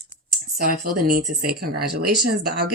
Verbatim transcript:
So I feel the need to say congratulations, but I'll get